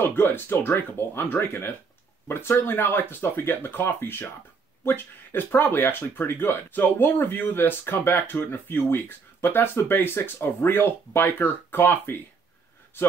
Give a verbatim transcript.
still good. It's still drinkable. I'm drinking it. But it's certainly not like the stuff we get in the coffee shop, which is probably actually pretty good. So we'll review this, come back to it in a few weeks. But that's the basics of real biker coffee.